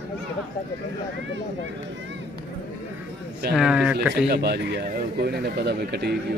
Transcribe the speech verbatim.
कटी कोई नहीं पता भाई कटी